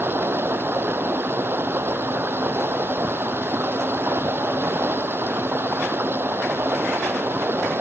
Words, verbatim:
(no speech)